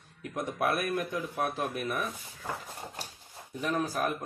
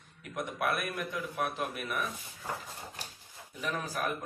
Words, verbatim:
இப்போ அந்த பழைய மெத்தட் பார்த்தோம் அப்படின்னா இதான் நம்ம சால்வ்